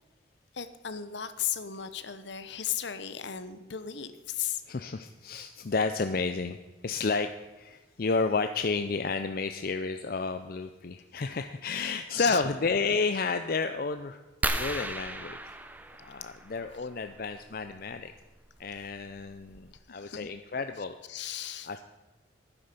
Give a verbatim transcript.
It unlocks so much of their history and beliefs. That's amazing. It's like you're watching the anime series of Luffy. So they had their own written language, uh, their own advanced mathematics, and I would say incredible